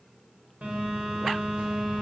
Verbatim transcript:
(no speech)